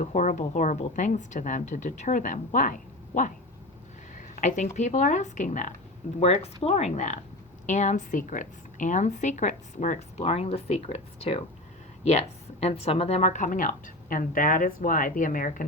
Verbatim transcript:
horrible, horrible things to them to deter them. Why? Why? I think people are asking that. We're exploring that. And secrets. And secrets. We're exploring the secrets too. Yes, and some of them are coming out. And that is why the American